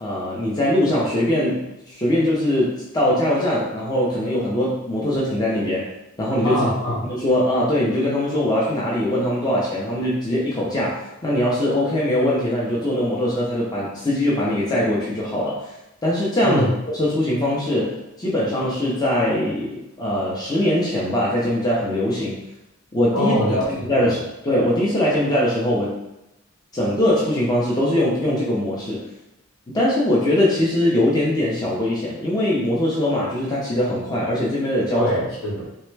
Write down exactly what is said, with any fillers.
呃，你在路上随便随便就是到加油站，然后可能有很多摩托车停在那边，然后你就直接跟他们说啊，对，你就跟他们说我要去哪里，问他们多少钱，他们就直接一口价。那你要是 OK 没有问题，那你就坐那个摩托车，他就把司机就把你给载过去就好了。但是这样的摩托车出行方式，基本上是在呃十年前吧，在柬埔寨很流行。我第一哦，次来柬埔了解。寨的时候，对，我第一次来柬埔寨的时候，我整个出行方式都是用用这个模式。但是我觉得其实有点点小危险，因为摩托车嘛，就是它骑得很快，而且这边的交通。对，是的。